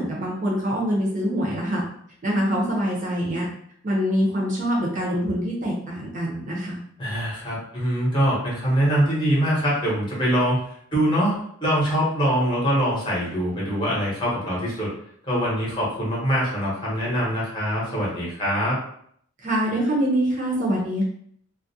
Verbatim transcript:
กับบางคนเขาเอาเงินไปซื้อหวยล่ะค่ะนะคะเขาสบายใจอย่างเงี้ยมันมีความชอบหรือการลงทุนที่แตกต่างกันน่ะค่ะอาครับอืมก็เป็นคำแนะนำที่ดีมากครับเดี๋ยวผมจะไปลองดูเนาะลองช็อปลองแล้วก็ลองใส่ดูไปดูว่าอะไรเข้ากับเราที่สุดก็วันนี้ขอบคุณมากๆสำหรับคำแนะนำนะครับสวัสดีครับค่ะด้วยความยินดีค่ะสวัสดี